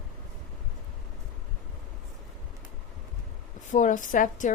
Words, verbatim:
fourth of September